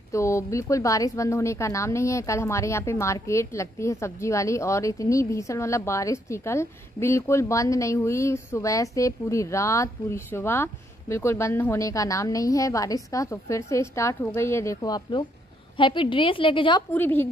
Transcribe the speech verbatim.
तो बिल्कुल बारिश बंद होने का नाम नहीं है। कल हमारे यहाँ पे मार्केट लगती है सब्जी वाली, और इतनी भीषण मतलब बारिश थी कल, बिल्कुल बंद नहीं हुई। सुबह से पूरी रात पूरी सुबह बिल्कुल बंद होने का नाम नहीं है बारिश का। तो फिर से स्टार्ट हो गई है, देखो आप लोग। हैप्पी ड्रेस लेके जाओ, पूरी भीग